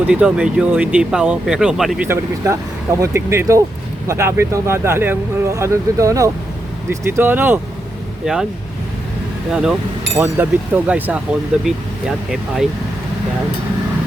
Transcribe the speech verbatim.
Dito medyo hindi pa oh, pero manipis na manipis na. Kamuntik na ito. Malapit nang madali ang uh, ano dito ano. This dito ano. Yan. Yan oh. Honda Beat to guys ha. Honda Beat. Yan. F I. Yan.